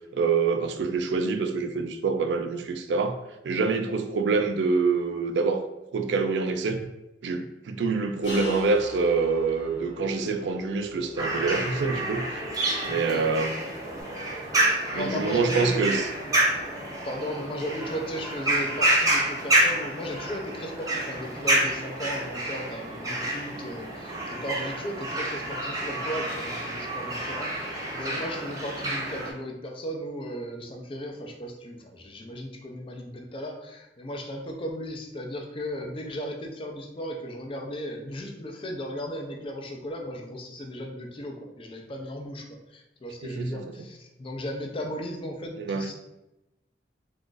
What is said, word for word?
heu, parce que je l'ai choisi, parce que j'ai fait du sport, pas mal de muscu et cetera. J'ai jamais eu trop ce problème de d'avoir trop de calories en excès. J'ai plutôt eu le problème inverse, heu, de quand j'essayais de prendre du muscle, c'était un peu galère un petit peu. Mais, heu, mais du moment je pense que c Pardon, mais moi j'avoue, tu vois, tu sais, je faisais partie de ces personnes. Moi j'ai toujours été très sportif, hein, depuis l'âge de cinq ans, mon père on a fait du foot, euh, et par j'ai toujours été très très sportif comme toi, puis j'ai fait des sports différents. Mais moi je faisais partie d'une catégorie de personnes où euh, ça me fait rire, enfin je sais pas si tu, enfin j- j'imagine que tu connais Malik Bentala, mais moi j'étais un peu comme lui, c'est-à-dire que euh, dès que j'arrêtais de faire du sport et que je regardais, euh, juste le fait de regarder un éclair au chocolat, moi je grossissais déjà de deux kilos, quoi, et je l'avais pas mis en bouche, quoi. Tu vois ce que je veux dire? Donc j'ai un métabolisme en fait qui, Ouais.